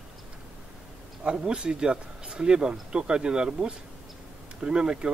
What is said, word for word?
Арбуз едят с хлебом, только один арбуз, примерно килограмм.